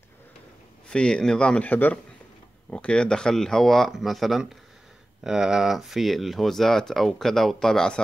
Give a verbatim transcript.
في نظام الحبر اوكي دخل الهواء مثلا في الهوزات او كذا والطابعة